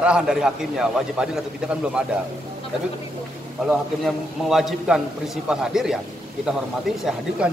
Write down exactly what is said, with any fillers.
Arahan dari hakimnya, wajib hadir atau tidak kan belum ada. Tapi kalau hakimnya mewajibkan prinsipal hadir ya kita hormati, saya hadirkan.